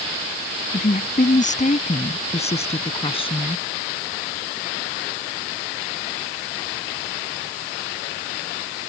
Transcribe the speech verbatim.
"You've been mistaken," persisted the questioner.